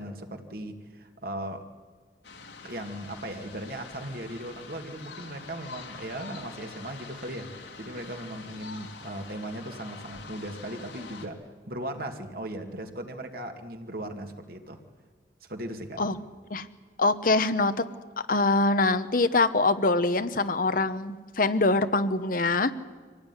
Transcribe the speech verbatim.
seperti uh, yang apa ya ibaratnya asal dihadiri orang tua gitu, mungkin mereka memang ya masih S M A gitu kali ya, jadi mereka memang ingin uh, temanya tuh sangat-sangat mudah sekali tapi juga berwarna sih. Oh ya, dress code-nya mereka ingin berwarna seperti itu, seperti itu sih Kak. Oh ya, oke, noted. Uh, nanti itu aku obrolin sama orang vendor panggungnya.